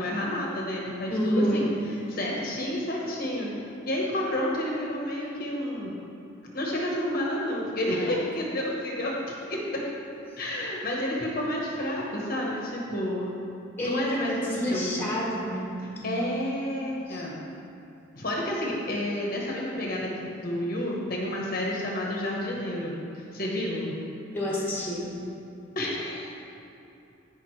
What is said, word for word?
errada, né, ele faz tudo, assim, Uhum. certinho, certinho. E aí com a Bronte ele pegou meio que um não chega a ser um bananão, porque ele É. ele não serial killer, mas ele ficou mais fraco, sabe, tipo, não Ele é fica possível. desleixado, né. É. Fora que, assim, eh, nessa mesma pegada aqui do You, tem uma série chamada O Jardineiro, você viu? Eu assisti.